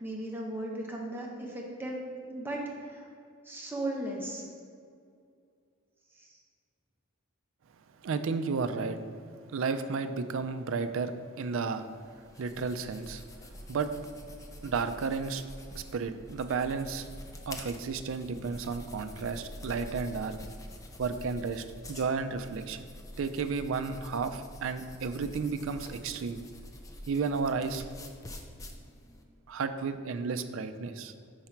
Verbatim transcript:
Maybe the world become the effective but soulless. I think you are right. Life might become brighter in the literal sense, but darker in s- spirit. The balance of existence depends on contrast, light and dark, work and rest, joy and reflection. Take away one half, and everything becomes extreme. Even our eyes hurt with endless brightness.